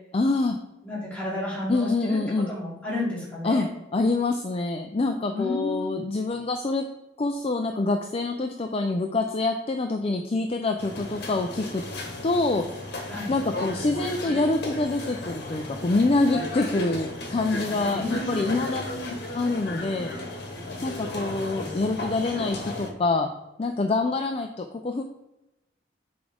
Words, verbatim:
ああ。なんで体が反応しうんうんてるってことうんうん。もあるんですかね？あ、ありますね。なんかうーこう、自ん。分がそれこそなんか学生の時とかに部活やってた時に聴いてた曲とかを聴くと、はい。なんかこう自然とやる気が出てくるというか、こうみなぎってくる感じがやっぱり未だにあるので、なんかこうやる気が出ない日とか、なんか頑張らないとここふ